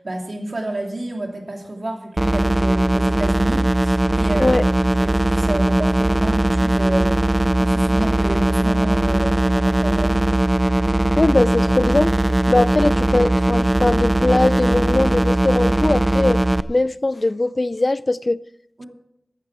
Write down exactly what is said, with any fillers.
bah, c'est une fois dans la vie, on va peut-être pas se revoir vu que lui habite, heu, aux États-Unis et heu, Ouais. ça va pas forcément non plus, heu, se souvenir de de ce moment, heu, avec ta famille. Oui, bah, c'est trop bien. Bah, après là tu parles enfin, tu parles de plage, de monuments, de restaurants et tout. Après, heu, même je pense de beaux paysages parce que Oui.